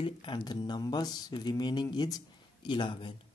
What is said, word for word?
and the numbers remaining is eleven.